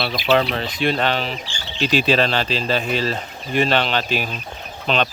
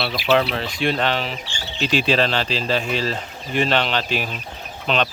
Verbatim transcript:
mga farmers, yun ang ititira natin dahil yun ang ating mga